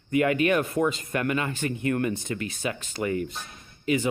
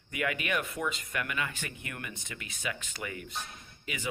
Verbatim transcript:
The idea of force feminizing humans to be sex slaves is a